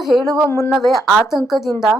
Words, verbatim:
ಹೇಳುವ ಮುನ್ನವೇ ಆತಂಕದಿಂದ